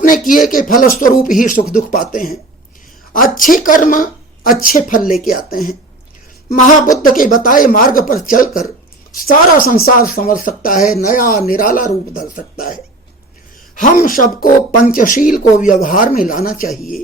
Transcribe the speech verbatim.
अपने किए के फलस्वरूप ही सुख दुख पाते हैं। अच्छे कर्म अच्छे फल लेके आते हैं। महाबुद्ध के बताए मार्ग पर चलकर सारा संसार संवर सकता है, नया निराला रूप धर सकता है। हम सबको पंचशील को व्यवहार में लाना चाहिए।